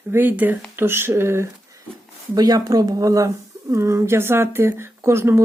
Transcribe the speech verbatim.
вийде, тож, бо я пробувала в'язати в кожному